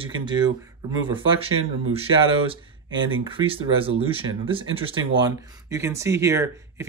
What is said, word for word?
You can do remove reflection, remove shadows, and increase the resolution. This is an interesting one. You can see here, if